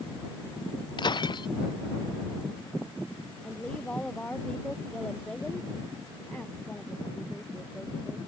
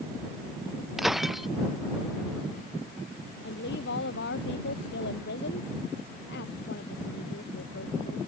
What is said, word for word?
And leave all of our people still in prison? Asked one of the soldiers with first coat.